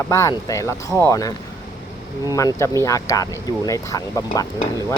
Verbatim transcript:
บ้านแต่ละท่อนะมันจะมีอากาศเนี่ยอยู่ในถังบำบัดนะหรือว่า